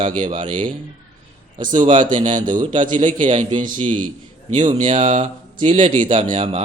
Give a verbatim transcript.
ခဲ့ပါတယ်အဆိုပါသင်တန်းသို့တာချီလိတ်ခရိုင်တွင်းရှိမြို့များကျေးလက်ဒေသများမှာ